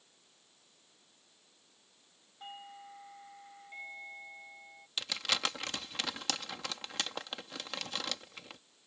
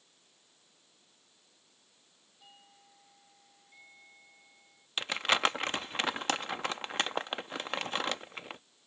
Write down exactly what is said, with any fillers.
(no speech)